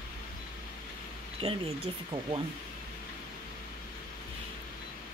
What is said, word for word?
It's going to be a difficult one.